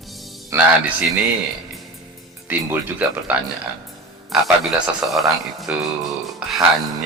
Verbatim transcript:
Nah, di sini timbul juga pertanyaan, apabila seseorang itu hanya